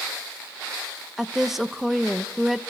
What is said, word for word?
At this Okoye, who had